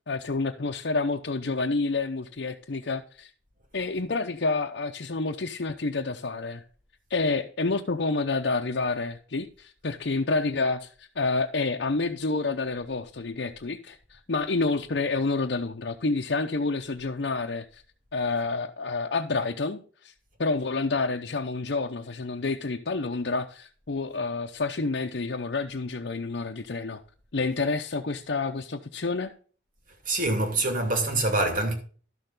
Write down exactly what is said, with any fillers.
eh, c'è un'atmosfera molto giovanile, multietnica e in pratica eh, ci sono moltissime attività da fare. E- È, molto comoda da arrivare lì perché in pratica eh, è a mezz'ora dall'aeroporto di Gatwick, ma inoltre è un'ora da Londra. Quindi se anche vuole soggiornare eh, a a Brighton, però vuole andare diciamo un giorno facendo un day trip a Londra, può eh, facilmente diciamo, raggiungerlo in un'ora di treno. Le interessa questa, questa opzione? Sì, è un'opzione abbastanza valida, anche